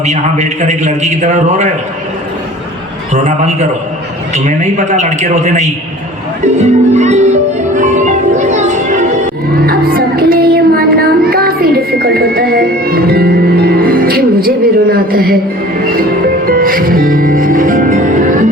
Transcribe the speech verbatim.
अब यहाँ बैठकर एक लड़की की तरह रो रहे हो, रोना बंद करो। तुम्हें नहीं पता लड़के रोते नहीं। अब सबके लिए ये मानना काफी डिफिकल्ट होता है कि मुझे भी रोना आता है।